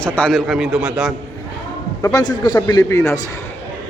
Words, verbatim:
Sa tunnel kami dumadaan. Napansin ko sa Pilipinas,